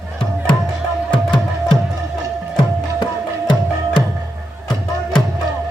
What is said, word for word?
(no speech)